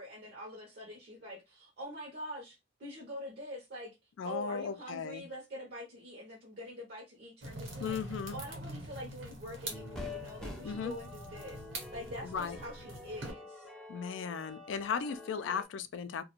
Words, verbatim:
And then all of a sudden she's like, oh my gosh, we should go to this. Like, oh, are Oh, you hungry? okay. Let's get a bite to eat. And then from getting the bite to eat turns into like, oh, Mhm. I don't really feel like doing work anymore, you know? Like, we should go Mhm. and do this. Like, that's just Right. how she is. Man, and how do you feel after spending time